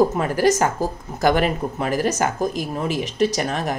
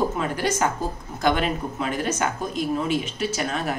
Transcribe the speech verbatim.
Cook ಮಾಡಿದ್ರೆ ಸಾಕು, cover and cook ಮಾಡಿದ್ರೆ ಸಾಕು. ಈಗ ನೋಡಿ ಎಷ್ಟು ಚೆನ್ನಾಗಿ